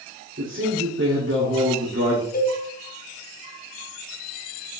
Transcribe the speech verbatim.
It seems that they had got hold of the garden.